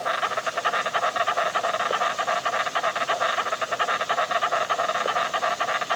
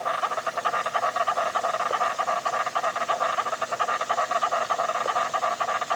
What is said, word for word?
(no speech)